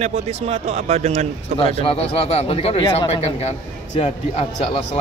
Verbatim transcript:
Nepotisme atau apa dengan keberadaan? Selatan, selatan. Tadi kan sudah disampaikan kan, jadi ajaklah